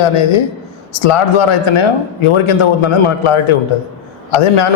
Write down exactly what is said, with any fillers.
అనేది స్లాట్ ద్వారా అయితేనే ఎవరికి ఎంత అవుతుంది అనేది మనకు క్లారిటీ ఉంటుంది. అదే మాన్యువల్